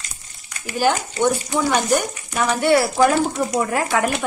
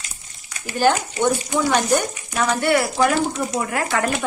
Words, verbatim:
இதுல ஒரு ஸ்பூன் வந்து நான் வந்து குழம்புக்கு போடுற கடலை